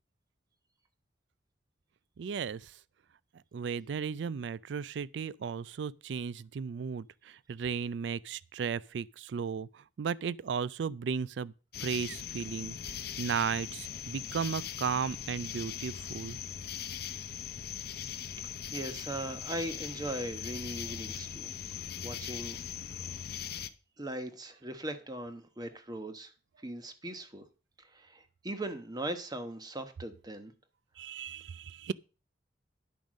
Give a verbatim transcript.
Yes, weather is a metro city also change the mood. Rain makes traffic slow, but it also brings a fresh feeling. Nights become a calm and beautiful. Yes, uh, I enjoy rainy evenings too. Watching lights reflect on wet roads feels peaceful. Even noise sounds softer then.